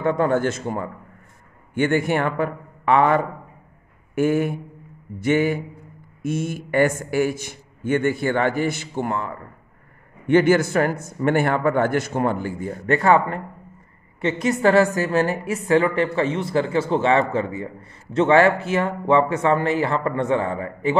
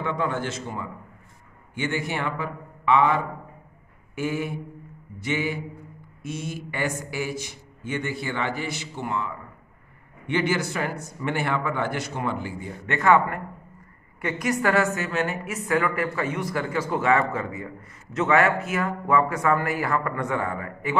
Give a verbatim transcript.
बताता हूँ राजेश कुमार। ये देखिए यहाँ पर R A J E S H, ये देखिए राजेश कुमार। ये डियर स्टूडेंट्स मैंने यहाँ पर राजेश कुमार लिख दिया। देखा आपने कि किस तरह से मैंने इस सेलो टेप का यूज़ करके उसको गायब कर दिया। जो गायब किया वो आपके सामने यहाँ पर नज़र आ रहा है। एक